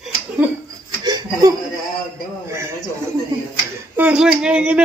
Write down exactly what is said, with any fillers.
ഉരുളങ്ങ എങ്ങനെ